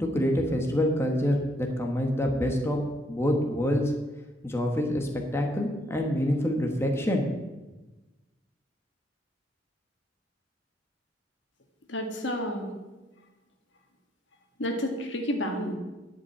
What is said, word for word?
to create a festival culture that combines the best of both worlds, joyful spectacle and meaningful reflection. That's a that's a tricky balance.